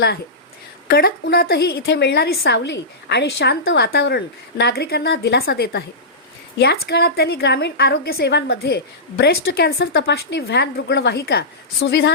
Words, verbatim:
आहे. कडक उन्हातही इथे मिळणारी सावली आणि शांत वातावरण नागरिकांना दिलासा देत आहे. याच काळात त्यांनी ग्रामीण आरोग्य सेवांमध्ये ब्रेस्ट कॅन्सर तपासणी व्हॅन रुग्णवाहिका सुविधा